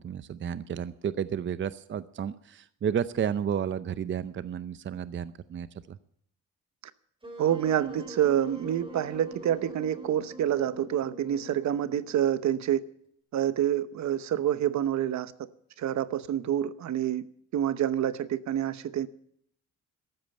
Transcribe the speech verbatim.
तुम्ही असं ध्यान केलं आणि ते काहीतरी वेगळाच अ, चांग वेगळाच काही अनुभव आला घरी ध्यान करणं आणि निसर्गात ध्यान करणं याच्यातला? हो, मी अगदीच अ, मी पाहिलं की त्या ठिकाणी एक कोर्स केला जातो. तो अगदी निसर्गामध्येच अ, त्यांचे अ, ते अ, सर्व हे बनवलेले असतात. शहरापासून दूर आणि किंवा जंगलाच्या ठिकाणी असे ते